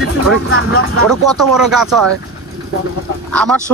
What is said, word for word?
ওটা কত বড় গাছ হয় আমার